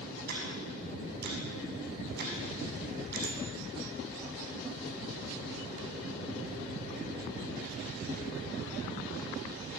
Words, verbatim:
(no speech)